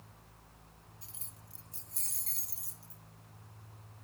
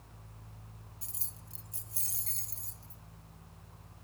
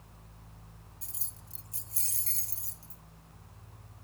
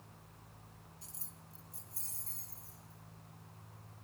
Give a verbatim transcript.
(no speech)